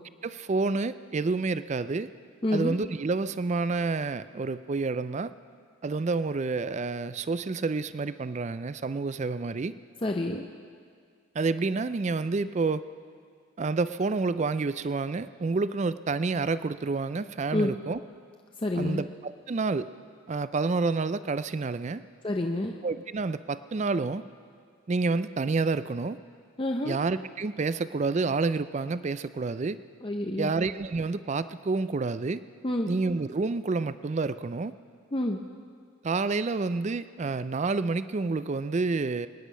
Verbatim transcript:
கிட்ட ஃபோனு எதுவுமே இருக்காது. அது ம்ஹ்ம். வந்து ஒரு இலவசமான ஒரு பொய் இடம் தான். அது வந்து அவங்க ஒரு அ சோசியல் சர்வீஸ் மாரி பண்றாங்க. சமூக சேவை மாரி. சரி. அது எப்படின்னா, நீங்க வந்து இப்போ அந்த ஃபோன் உங்களுக்கு வாங்கி வச்சுருவாங்க. உங்களுக்குன்னு ஒரு தனி அறை குடுத்துருவாங்க. ஃபேன் ம். இருக்கும். சரிங்க, அந்த பத்து நாள் அ பதினொன்றாவது நாள் தான் கடைசி நாளுங்க. சரிங்க. இப்போ எப்படின்னா, அந்த பத்து நாளும் நீங்க வந்து தனியா தான் இருக்கணும். ஆஹ. யாருகிட்டயும் பேசக்கூடாது. ஆளுங்க இருப்பாங்க, பேசக்கூடாது. ஐயய்யோ! யாரையும் நீங்க வந்து பார்த்துக்கவும் கூடாது. நீங்க ம், உங்க ரூம்குள்ள மட்டும் தான் இருக்கணும். ம். காலையில வந்து அ நாலு மணிக்கு உங்களுக்கு வந்து